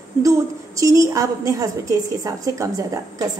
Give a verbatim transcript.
दूध, चीनी आप अपने हस्बैंड टेस्ट के हिसाब से कम ज़्यादा कर सकते हैं।